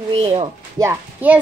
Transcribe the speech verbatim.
real. Yeah, he has